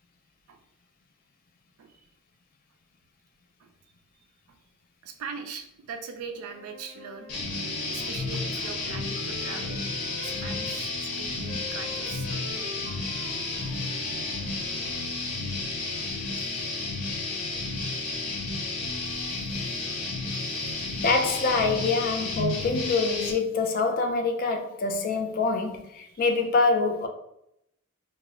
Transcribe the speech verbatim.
Spanish, that's a great language to learn, especially if you're planning to travel. Spanish speaking countries. That's the idea. I'm hoping to visit the South America at the same point, maybe Peru.